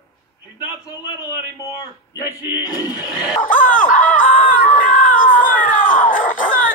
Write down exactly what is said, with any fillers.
She's not so little anymore. Yes, she is. Oh! Oh!